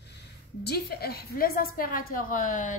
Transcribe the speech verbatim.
تجي في لي زاسبيراتور